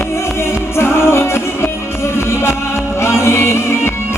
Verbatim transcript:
เจ้าจะที่เป็นที่บ้านไร